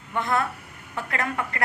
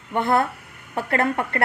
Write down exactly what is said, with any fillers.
वह पकड़म पकड़ा